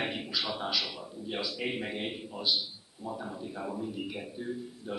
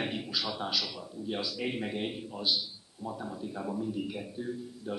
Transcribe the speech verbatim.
energikus hatásokat. Ugye az egy meg egy az a matematikában mindig kettő, de az